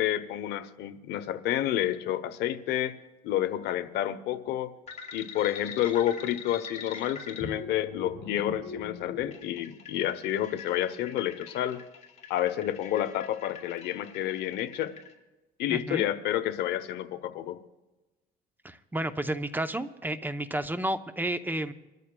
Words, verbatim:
Eh, pongo una, una sartén, le echo aceite, lo dejo calentar un poco y, por ejemplo, el huevo frito así normal, simplemente lo quiebro encima del sartén y, y así dejo que se vaya haciendo, le echo sal, a veces le pongo la tapa para que la yema quede bien hecha y listo, ya Uh-huh. espero que se vaya haciendo poco a poco. Bueno, pues en mi caso, eh, en mi caso no, eh, eh,